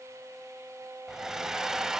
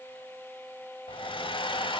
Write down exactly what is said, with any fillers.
(no speech)